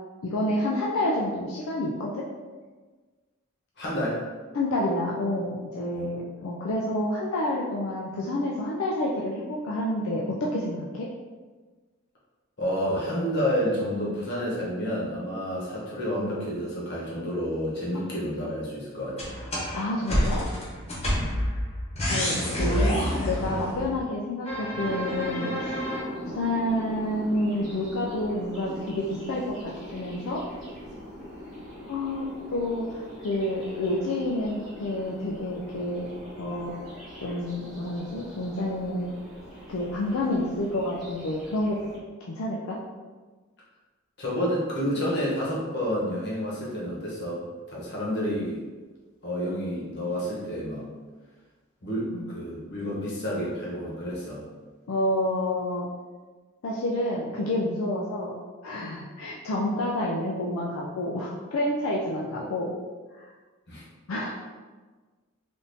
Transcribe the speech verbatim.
이거는 한 한 달 정도 시간이 있거든? 한 달? 한 달이나 어 이제 어 그래서 한 달 동안 부산에서 한 달 살기를 해 볼까 하는데 어떻게 생각해? 어, 한 달 정도 부산에 살면 아마 사투리가 완벽해져서 갈 정도로 재밌게 놀다 갈 수 있을 것 같아. 아 정말? 어 왜냐면 내가 막연하게 생각하기에는 부산이 물가도 뭔가 되게 비쌀 것 같으면서 아 또 그 외지인한테 되게 이렇게 어 좀 뭐라 하지? 굉장히 그 반감이 있을 것 같은데 그런 게 괜찮을까? 저번에 그 전에 다섯 번 여행 왔을 때는 어땠어? 다 사람들이 어 영희 너 왔을 때 막 물 그 물건 비싸게 팔고 막 그랬어. 어 사실은 그게 무서워서 정가가 있는 곳만 가고 프랜차이즈만 가고